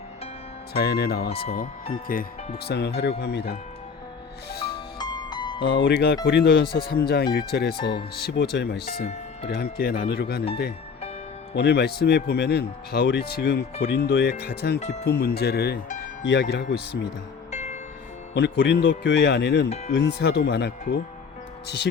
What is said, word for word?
자연에 나와서 함께 묵상을 하려고 합니다. 어, 우리가 고린도전서 삼 장 일 절에서 십오 절 말씀 우리 함께 나누려고 하는데, 오늘 말씀에 보면은 바울이 지금 고린도의 가장 깊은 문제를 이야기를 하고 있습니다. 오늘 고린도 교회 안에는 은사도 많았고